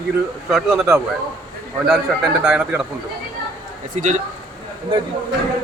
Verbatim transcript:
ഈ ഒരു ഷർട്ട് തന്നിട്ടാ പോയത്. അവൻ്റെ ആ ഷർട്ട് എൻ്റെ ബാഗിനകത്ത് കിടപ്പുണ്ട്.